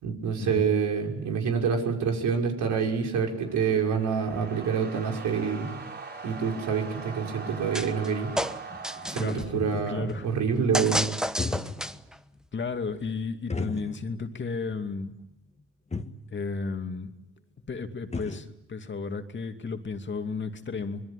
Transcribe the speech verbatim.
Entonces, imagínate la frustración de estar ahí y saber que te van a aplicar eutanasia y, y tú sabes que estás consciente todavía y no querís. Es una tortura Claro, horrible, weón. claro, y, y también siento que, mm, em, pe- pe- pues, pues ahora que, que lo pienso a un extremo,